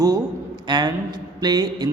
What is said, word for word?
go and play in